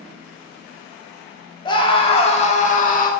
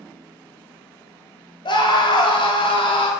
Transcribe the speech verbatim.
(no speech)